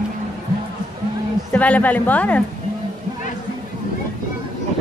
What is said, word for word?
Você vai levar ela embora?